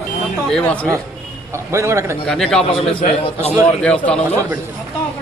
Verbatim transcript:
దేవాసవి కన్యకాపరమేశ్వరి అమ్మవారి దేవస్థానంలో